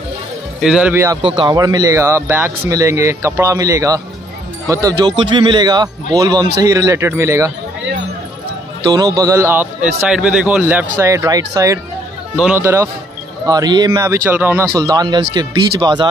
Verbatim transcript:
इधर भी आपको कांवड़ मिलेगा, बैग्स मिलेंगे, कपड़ा मिलेगा, मतलब जो कुछ भी मिलेगा बोल बम से ही रिलेटेड मिलेगा। दोनों बगल आप इस साइड पे देखो, लेफ़्ट साइड राइट साइड दोनों तरफ। और ये मैं अभी चल रहा हूँ ना सुल्तानगंज के बीच बाज़ार।